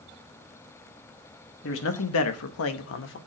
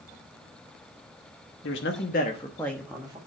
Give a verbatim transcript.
There is nothing better for playing upon the farm.